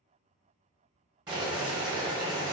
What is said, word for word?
(no speech)